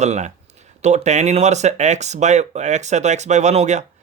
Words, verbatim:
बदलना है। तो tan inverse x bye x है तो एक्स बाय वन हो गया,